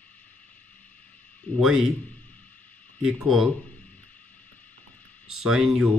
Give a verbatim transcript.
y equal sin u